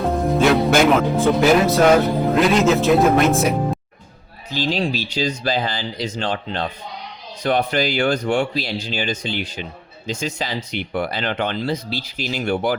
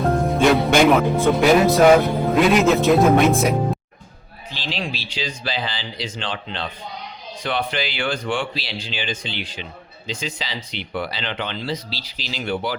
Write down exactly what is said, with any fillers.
They're bang on. So parents are really, they've changed their mindset. Cleaning beaches by hand is not enough. So after a year's work, we engineered a solution. This is Sandsweeper, an autonomous beach cleaning robot